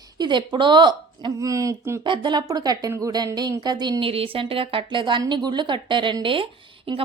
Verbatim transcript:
ఇది ఎప్పుడో పెద్దలప్పుడు కట్టిన గుడి అండి, ఇంకా దీన్ని రీసెంట్గా కట్టలేదు. అన్ని గుళ్ళు కట్టారండి, ఇంకా